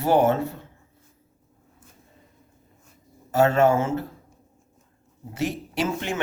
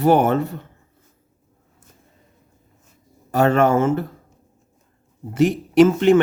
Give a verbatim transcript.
revolve around the implementation